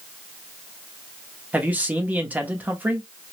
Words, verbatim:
Have you seen the intendant, Humphrey?